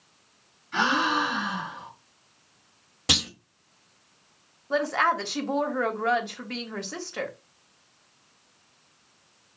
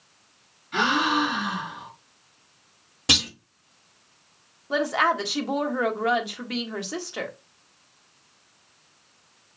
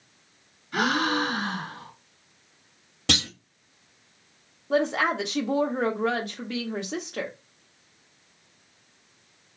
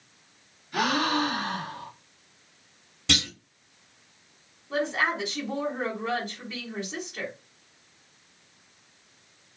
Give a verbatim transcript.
Let us add that she bore her a grudge for being her sister.